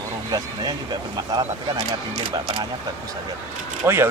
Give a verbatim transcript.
Rungga sebenarnya juga bermasalah, tapi kan hanya pinggir mbak, tengahnya bagus saja. Oh ya.